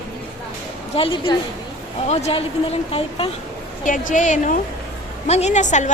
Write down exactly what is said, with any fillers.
Jollibee. Oo, Jollibee na lang tayo pa. Kaya Jay, no? Mang inasal.